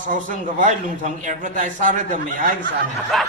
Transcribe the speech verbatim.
sau sang gawai lung thang advertise sare da mai ai ga sa ne